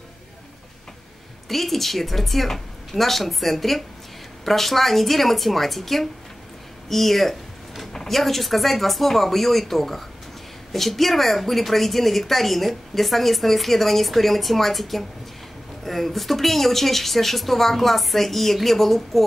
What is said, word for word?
В третьей четверти в нашем центре прошла неделя математики, и я хочу сказать два слова об ее итогах. Значит, первое, были проведены викторины для совместного исследования истории математики, выступления учащихся шестого класса и Глеба Лубкова